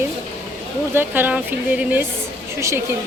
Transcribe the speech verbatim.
Burada karanfillerimiz şu şekilde.